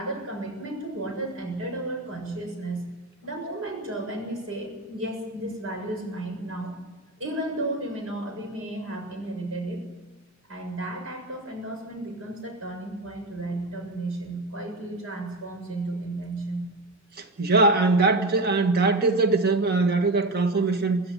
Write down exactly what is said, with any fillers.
rather commitment to what has entered our consciousness. The moment uh, when we say, yes, this value is mine now, even though we may not, we may have inherited it, and that act of endorsement becomes the turning point where determination quietly transforms into intention. Yeah, and that and that is the dis- uh, that is the transformation